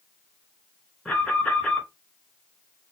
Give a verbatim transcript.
(no speech)